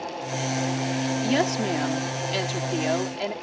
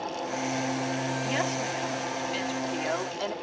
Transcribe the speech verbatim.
"Yes, ma'am," answered Theo, and